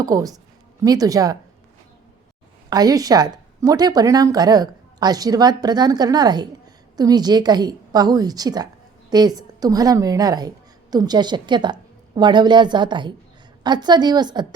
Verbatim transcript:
नकोस. मी तुझ्या आयुष्यात मोठे परिणामकारक आशीर्वाद प्रदान करणार आहे. तुम्ही जे काही पाहू इच्छिता तेच तुम्हाला मिळणार आहे. तुमच्या शक्यता वाढवल्या जात आहे. आजचा दिवस